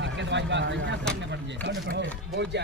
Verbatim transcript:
बहुत